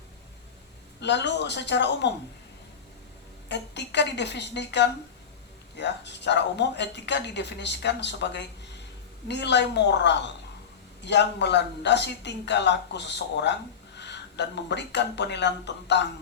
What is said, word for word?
Lalu secara umum, etika didefinisikan ya, secara umum etika didefinisikan sebagai nilai moral yang melandasi tingkah laku seseorang dan memberikan penilaian tentang